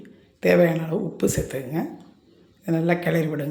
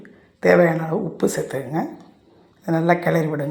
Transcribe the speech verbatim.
தேவையான அளவு உப்பு சேர்த்துக்குங்க. இதை நல்லா கிளறி விடுங்க.